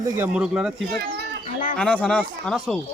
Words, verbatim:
দেখি মুরগলানা ঠিক আছে আনাস আনাস আনাসও